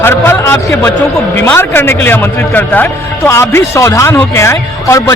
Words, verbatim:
हर पल आपके बच्चों को बीमार करने के लिए आमंत्रित करता है। तो आप भी सावधान होकर आए और